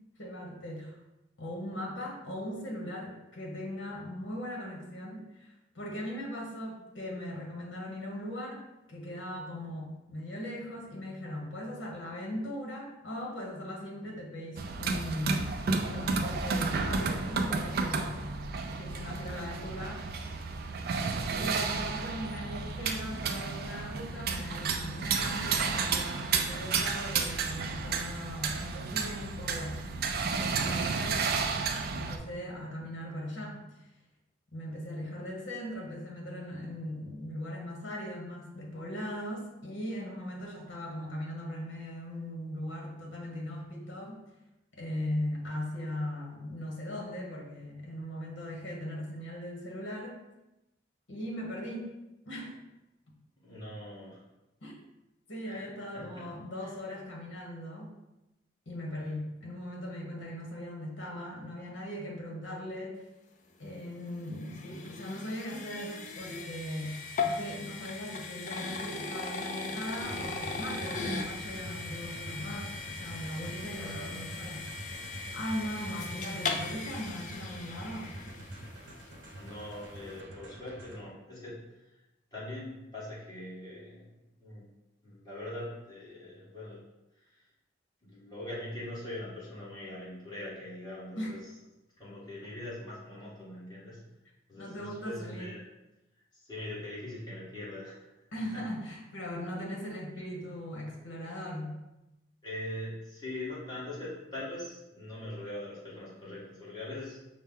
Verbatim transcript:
llevarte o un mapa o un celular que tenga muy buena conexión, porque a mí me pasó que me recomendaron ir a un lugar que quedaba como medio lejos y me dijeron, puedes hacer la aventura o puedes hacer la simple, te pedís me empecé a alejar del centro, empecé a meter en, en lugares más áridos, más despoblados, y en un momento ya estaba como caminando por el medio de un lugar totalmente inhóspito eh, hacia no sé dónde, porque en un momento dejé de tener señal del celular y me perdí. No. Sí, había estado como dos horas caminando y me perdí. En un momento me di cuenta que no sabía dónde estaba, no había nadie que preguntarle. Eh, sí, o sea, no sabía qué hacer porque no sabía si quería nada o más, pero no sabía más, o sea, me la volví a ir. Ay, no, María, ¿pero te gusta en No, eh, por suerte no. Es que también pasa que, mm, la verdad, eh, bueno, lo voy a admitir, no soy una persona muy aventurera que digamos, entonces como que mi vida es más monótona, ¿entiendes? No Entonces te es, gusta es medio, salir, sí, medio que difícil que me pierda. pero no tenés el espíritu explorador. Eh, sí, no tanto, es que tal vez no me rodeo de las personas correctas, porque a veces